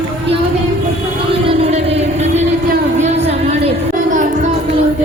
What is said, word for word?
ಯಾವುದೇ ಪುಸ್ತಕವನ್ನು ನೋಡದೆ ಪ್ರತಿನಿತ್ಯ ಅಭ್ಯಾಸ ಮಾಡಿ